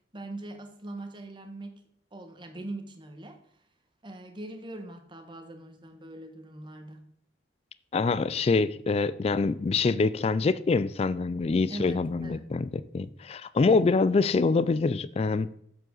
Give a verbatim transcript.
Bence asıl amaç eğlenmek ol, yani benim için öyle. Ee, geriliyorum hatta bazen o yüzden böyle durumlarda. Aha, şey e, yani bir şey beklenecek diye mi senden böyle iyi Evet, söylemem evet. beklenecek diye. Ama o biraz da şey olabilir.